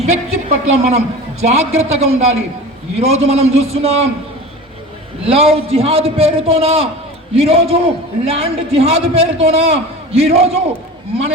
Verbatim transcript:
వ్యక్తి పట్ల మనం జాగ్రత్తగా ఉండాలి. ఈరోజు మనం చూస్తున్నాం లవ్ జిహాద్ పేరుతోనా, ఈరోజు ల్యాండ్ జిహాద్ పేరుతోనా, ఈరోజు మన